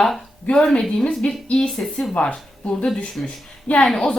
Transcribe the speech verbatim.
görmediğimiz bir i sesi var. Burada düşmüş. Yani o zaman